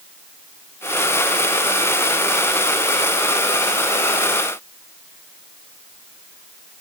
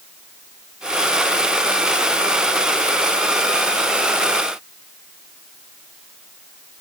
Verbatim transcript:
(no speech)